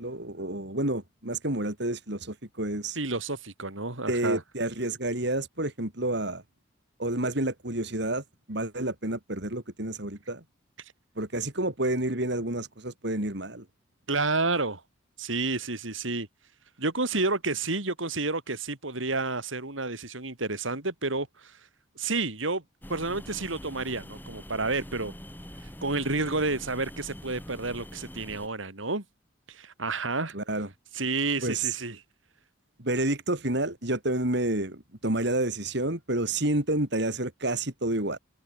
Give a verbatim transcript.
¿no? O, o, bueno, más que moral, tal vez filosófico es, Filosófico, ¿no? ¿te, Ajá. te arriesgarías, por ejemplo, a, o más bien la curiosidad, ¿vale la pena perder lo que tienes ahorita? Porque así como pueden ir bien algunas cosas, pueden ir mal. Claro, sí, sí, sí, sí. Yo considero que sí, yo considero que sí podría ser una decisión interesante, pero sí, yo personalmente sí lo tomaría, ¿no? Como para ver, pero con el riesgo de saber que se puede perder lo que se tiene ahora, ¿no? Ajá. Claro. Sí, sí, sí, Pues, sí. veredicto final, yo también me tomaría la decisión, pero sí intentaría hacer casi todo igual.